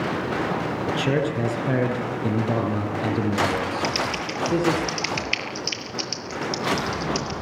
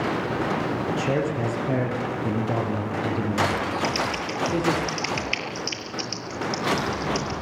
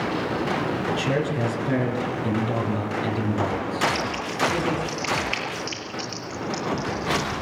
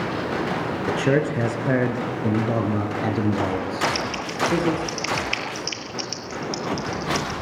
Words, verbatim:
The church has heard the dogma and didn't bother.